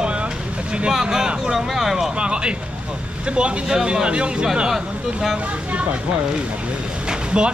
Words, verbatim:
挂高不能卖吧？挂高哎，这不要跟这边的用心的，馄饨汤一百块而已嘛，别